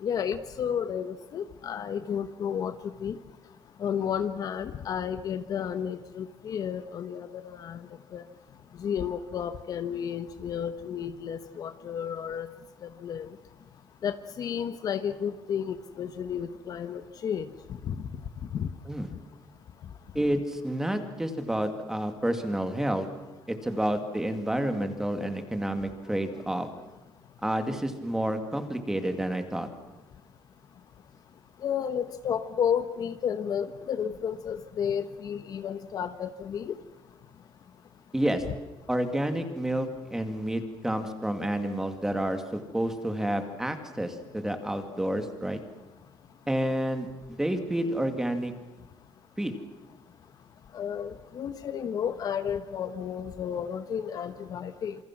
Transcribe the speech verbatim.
Yeah, it's so divisive. I don't know what to think. On one hand, I get the unnatural fear. On the other hand, if a G M O crop can be engineered to need less water or resist a blend, that seems like a good thing, especially with climate change. Mm. It's not just about uh, personal health, it's about the environmental and economic trade off. Uh, this is more complicated than I thought. Yeah, let's talk about meat and milk. The differences there feel even starker to me. Yes, organic milk and meat comes from animals that are supposed to have access to the outdoors, right? And they feed organic feed. Uh, usually no added hormones or routine antibiotics.